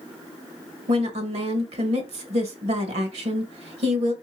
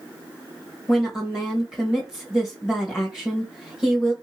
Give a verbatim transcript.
When a man commits this bad action, he will